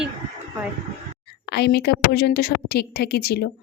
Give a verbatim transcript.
হয়। Eye makeup পর্যন্ত সব ঠিকঠাকই ছিল।